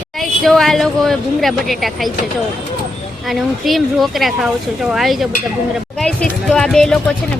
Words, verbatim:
Guys જો આ લોકો ભૂંગળા બટેટા ખાય છે જો, અને હું ક્રીમ ઢોકળા ખાઉં છું જો. આવી જાવ બધા ભૂંગળા. ગાઈસ જો આ બે લોકો છે ને